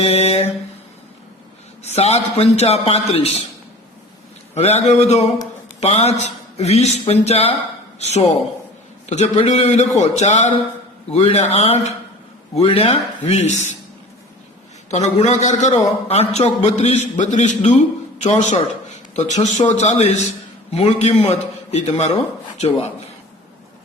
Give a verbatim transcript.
સાત પંચા પાંત્રીસ. હવે આગળ વધો. પાંચ વીસ પંચા સો. તો જે પડ્યું રહ્યું લખો. ચાર ગુણ્યા આઠ ગુણ્યા વીસ. તો આનો ગુણાકાર કરો. આઠ ચોક બત્રીસ, બત્રીસ દુ ચોસઠ. તો છસો ચાલીસ મૂળ કિંમત એ તમારો જવાબ.